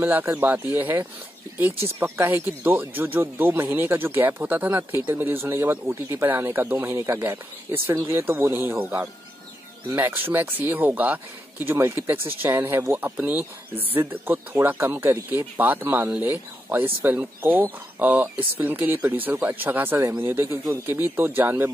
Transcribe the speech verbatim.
मिलाकर बात यह है, एक चीज पक्का है कि दो जो जो दो महीने का जो गैप होता था ना थिएटर में रिलीज होने के बाद ओटीटी पर आने का, दो महीने का गैप इस फिल्म के लिए तो वो नहीं होगा। मैक्स टू मैक्स ये होगा कि जो मल्टीप्लेक्स चैन है वो अपनी जिद को थोड़ा कम करके बात मान ले और इस फिल्म को इस फिल्म के लिए प्रोड्यूसर को अच्छा खासा रेवेन्यू दे, क्योंकि उनके भी तो जान में